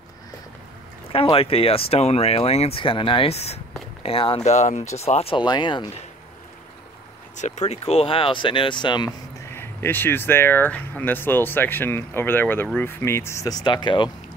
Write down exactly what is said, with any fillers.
Kind of like the uh, stone railing. It's kind of nice. And um, just lots of land. It's a pretty cool house. I noticed some issues there on this little section over there where the roof meets the stucco.